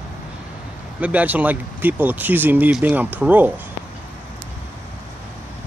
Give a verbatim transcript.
Maybe I just don't like people accusing me of being on parole.